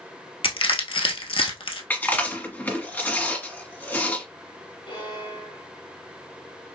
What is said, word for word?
(no speech)